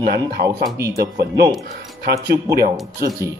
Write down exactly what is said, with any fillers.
难逃上帝的愤怒，他救不了自己，